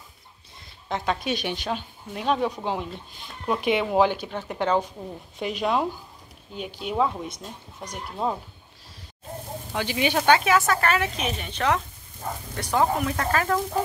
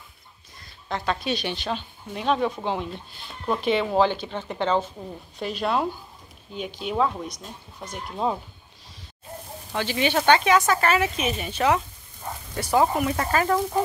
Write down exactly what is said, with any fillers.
Tá aqui, gente, ó. Nem lavei o fogão ainda. Coloquei um óleo aqui pra temperar o, o feijão. E aqui o arroz, né? Vou fazer aqui logo. Ó, o Digninho já tá aqui essa carne aqui, gente, ó. O pessoal com muita carne não come.